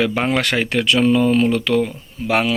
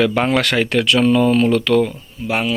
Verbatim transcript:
বাংলা সাহিত্যের জন্য মূলত বাংলা